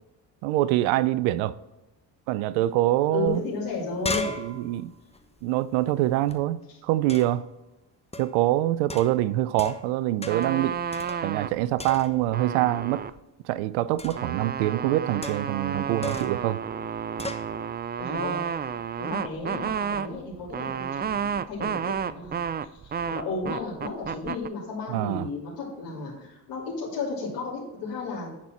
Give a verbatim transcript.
Tháng một thì ai đi, đi biển đâu. Còn nhà tớ có, Ừ, thế thì nó rẻ rồi. nó nó theo thời gian thôi. Không thì ờ, tớ có tớ có gia đình hơi khó. Gia đình tớ đang định cả nhà chạy đến Sapa nhưng mà hơi xa, mất chạy cao tốc mất khoảng năm tiếng, không biết thằng thằng thằng cu nó chịu được không. Ủa, nếu mà bé thì thì thôi tớ nghĩ chắc là thay đổi cái là là ốm hay là mất cả chuyến đi, nhưng mà Sapa À, thì nó thật là nó ít chỗ chơi cho trẻ con ấy. Thứ hai là